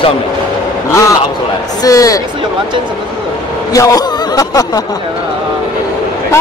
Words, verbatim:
上面，你又拿不出来。是。是有蓝剑什么是？有。